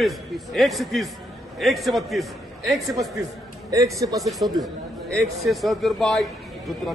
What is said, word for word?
एकशे तीस, एकशे बत्तीस, एकशे पस्तीस, एकशे पासष्ट, सदतीस, एकशे सत्तर बाय